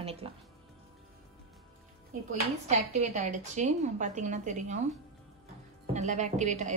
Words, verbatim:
பண்ணிக்கலாம். இப்போ east activate ஆயிடுச்சு, பாத்தீங்கன்னா தெரியும் நல்லாவே ஆக்டிவேட் ஆயிடுச்சு.